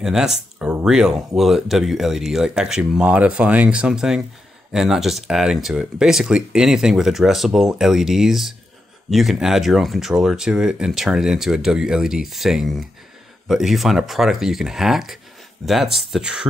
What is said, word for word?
And that's a real Willet W L E D, like actually modifying something and not just adding to it. Basically, anything with addressable L E Ds, you can add your own controller to it and turn it into a W L E D thing. But if you find a product that you can hack, that's the true